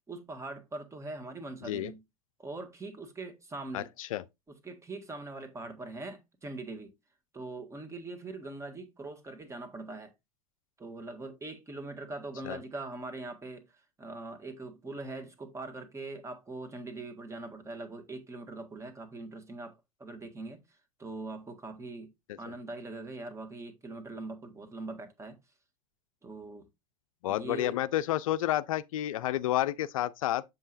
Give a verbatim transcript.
उस पहाड़ पर तो है हमारी मनसा देवी, जी। और ठीक उसके सामने, अच्छा। उसके ठीक सामने वाले पहाड़ पर है चंडी देवी। तो उनके लिए फिर गंगा जी क्रॉस करके जाना पड़ता है। तो लगभग एक किलोमीटर का तो गंगा अच्छा। जी का हमारे यहाँ पे अ, एक पुल है जिसको पार करके आपको चंडी देवी पर जाना पड़ता है। लगभग एक किलोमीटर का पुल है, काफ़ी इंटरेस्टिंग। आप अगर देखेंगे तो आपको काफ़ी अच्छा। आनंददायी लगेगा यार, वाकई एक किलोमीटर लंबा पुल बहुत लंबा बैठता है। तो बहुत बढ़िया। ये मैं तो इस बार सोच रहा था कि हरिद्वार के साथ साथ